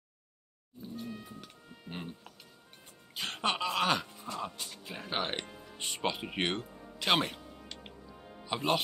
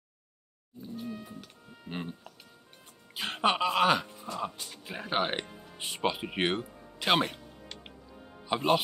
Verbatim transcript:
Mm. Ah, ah, ah, glad I spotted you. Tell me, I've lost